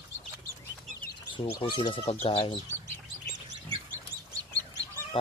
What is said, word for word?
Suko sila sa pagkain.